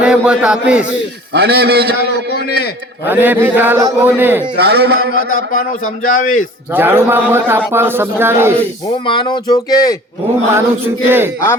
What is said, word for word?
મત આપીશ અને બીજા લોકોને અને બીજા લોકોને ઝાડુમાં મત આપવાનું સમજાવીશ ઝાડુમાં મત આપવાનું સમજાવીશ હું માનું છું કે હું માનું છું કે